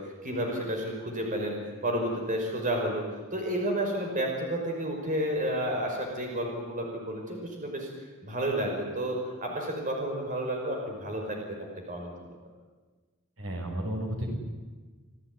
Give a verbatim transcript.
কিভাবে সেটা আসলে খুঁজে পেলেন? পরবর্তীতে সোজা হলো। তো এইভাবে আসলে ব্যর্থতা থেকে উঠে আ আসার যে গল্পগুলো আপনি বলেছেন, বিষয়টা বেশ ভালোই লাগলো। তো আপনার সাথে কথা বলে ভালো লাগলো। আপনি ভালো থাকবেন। আপনাকে অনেক ধন্যবাদ। হ্যাঁ, আমারও অনুভূতি